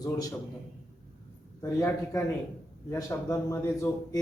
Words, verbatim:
जोड शब्द. तर या ठिकाणी या शब्दांमध्ये जो